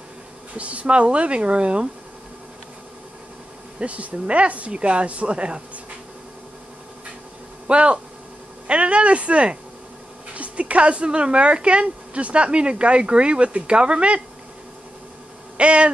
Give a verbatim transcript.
This is my living room. This is the mess you guys left. Well, and another thing. Just because I'm an American does not mean I agree with the government. And